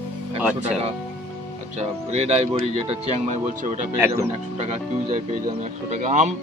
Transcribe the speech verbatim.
একশো টাকা। আচ্ছা রেড আইভরি যেটা চিয়াংমাই বলছে ওটা পেয়ে যাবেন একশো টাকা, কিউজাই পেয়ে যাবেন একশো টাকা। আম